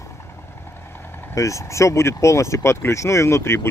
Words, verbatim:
То есть все будет полностью под ключ. Ну и внутри будет.